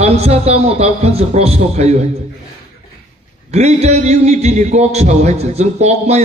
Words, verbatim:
आनसा तामो ताव खानसे प्रश्न खायो है ग्रेटर यूनिटी नि कक साव है जों कक